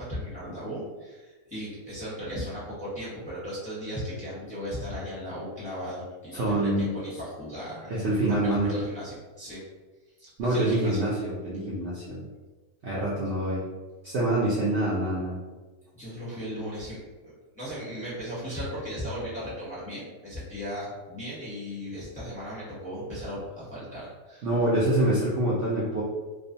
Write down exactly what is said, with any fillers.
terminar la U. Y eso todavía suena poco tiempo, pero todos estos días que quedan, yo voy a estar allá en la U clavado y no tendré Son, tiempo ni para jugar. es el No final, me levanto del mano. gimnasio. Sí, No, sí, yo el di gimnasio. gimnasio, yo di gimnasio. Hace rato no voy. Esta semana no hice nada, nada. Yo solo fui el lunes y no sé, me empezó a frustrar porque ya estaba volviendo a retomar bien. Me sentía bien y esta semana me tocó empezar a, a faltar. No, yo ese semestre como tal me puedo